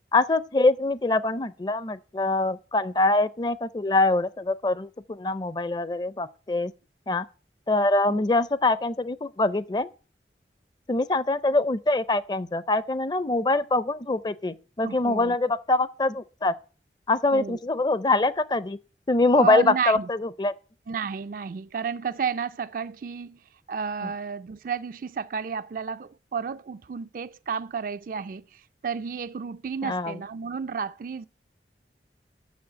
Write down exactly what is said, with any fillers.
असंच हेच मी तिला पण म्हटलं, म्हटलं, "कंटाळा येत नाही का तुला एवढं सगळं करून तू पुन्हा मोबाईल वगैरे बघतेस?" हां, तर अ, म्हणजे असं काही-काहींचं मी खूप बघितलंय. तुम्ही सांगताय ना त्याचं उलटं आहे काही-काहींचं. काही-काहींना ना मोबाईल बघून झोप येते. मग की हं. मोबाईलमध्ये बघता-बघता झोपतात. असं म्हणजे हो. तुमच्यासोबत हो झालंय का कधी? तुम्ही अ, मोबाईल नाही. बघता-बघता झोपल्यात? नाही, नाही. कारण कसं आहे ना सकाळची अ, हं. दुसऱ्या दिवशी सकाळी आपल्याला परत उठून तेच काम करायचे आहे. तर ही एक रूटीन असते हां. ना म्हणून रात्री